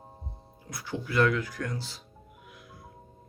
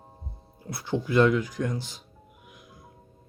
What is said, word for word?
Of, çok güzel gözüküyor yalnız.